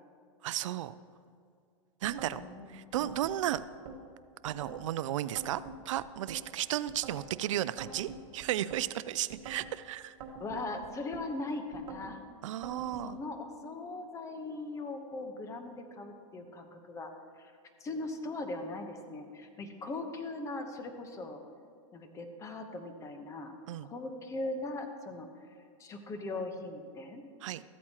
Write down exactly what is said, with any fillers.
あ、そう。なんだろう。ど、どんな、あの、ものが多いんですか？パ、もう人人の家に持っていけるような感じ？いや、いや、人の家に。は、それはないかな。そあのお惣菜をこうグラムで買うっていう感覚が普通のストアではないですね。ま高級な、それこそ、なんかデパートみたいなあ、うん。高級なその食料品店はい。